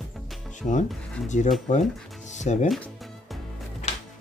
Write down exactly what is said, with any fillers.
সমান zero point seven